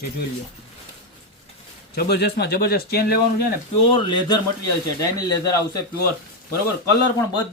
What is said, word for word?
એ જોઈ લો, જબરજસ્તમાં જબરજસ્ત ચેન લેવાનું છે ને, પ્યોર લેધર મટીરિયલ છે, ડાયમિલ લેધર આવશે પ્યોર, બરોબર. કલર પણ